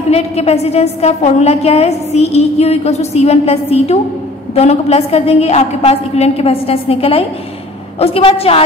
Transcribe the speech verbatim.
Calculate capacitance का formula क्या है, सी E Q equal to C one plus C to, दोनों को प्लस कर देंगे, आपके पास इक्विवेलेंट कैपेसिटेंस निकल आई। उसके बाद चार्ज